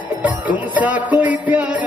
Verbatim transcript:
तुमसा कोई प्यार